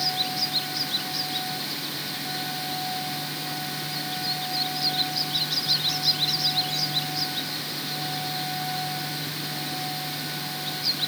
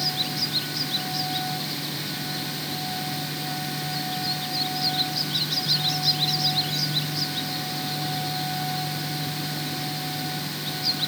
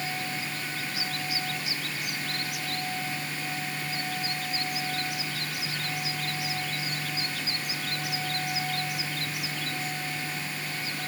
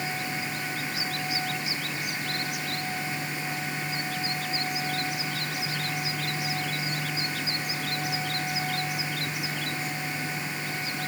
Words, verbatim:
(no speech)